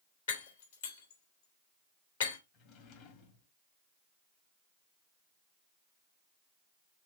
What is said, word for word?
(no speech)